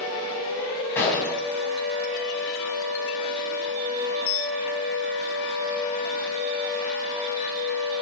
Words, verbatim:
(no speech)